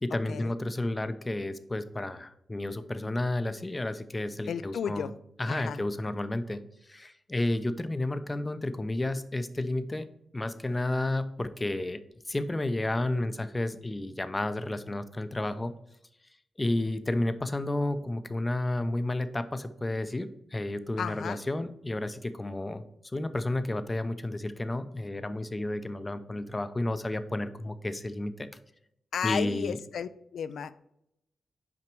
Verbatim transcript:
Y también tengo Okey. otro celular que es, pues, para mi uso personal, así, ahora sí que es el que El tuyo. uso ajá, el que Ajá. uso normalmente. Eh, yo terminé marcando, entre comillas, este límite, más que nada porque siempre me llegaban mensajes y llamadas relacionados con el trabajo, y terminé pasando como que una muy mala etapa, se puede decir. Eh, yo tuve una Ajá. relación y ahora sí que como soy una persona que batalla mucho en decir que no, eh, era muy seguido de que me hablaban por el trabajo y no sabía poner como que ese límite. Ahí Y está el tema.